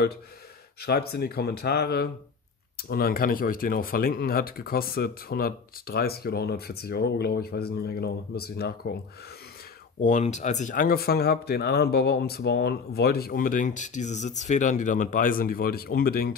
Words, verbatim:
schreibt es in die Kommentare und dann kann ich euch den auch verlinken. Hat gekostet hundertdreißig oder hundertvierzig Euro, glaube ich, weiß ich nicht mehr genau, müsste ich nachgucken. Und als ich angefangen habe, den anderen Bobber umzubauen, wollte ich unbedingt diese Sitzfedern, die damit bei sind, die wollte ich unbedingt